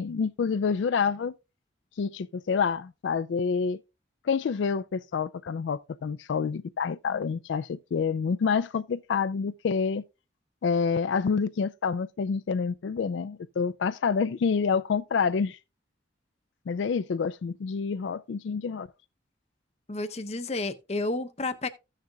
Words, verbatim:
Inclusive, eu jurava que, tipo, sei lá, fazer. Porque a gente vê o pessoal tocando rock, tocando solo de guitarra e tal, e a gente acha que é muito mais complicado do que é, as musiquinhas calmas que a gente tem no M P B, né? Eu tô passada aqui, é o contrário. Mas é isso, eu gosto muito de rock e de indie rock. Vou te dizer, eu, pra pe-